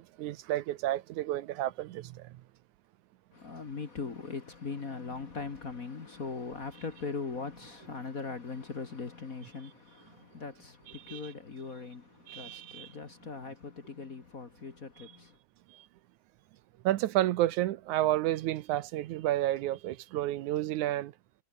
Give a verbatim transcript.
Feels like it's actually going to happen this time. Uh, me too. It's been a long time coming. So, after Peru, what's another adventurous destination that's piqued your interest? Just uh, hypothetically for future trips. That's a fun question. I've always been fascinated by the idea of exploring New Zealand.